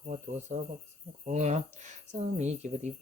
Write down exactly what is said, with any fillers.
พระตัวสวะพระสังโฆสามีกิปติ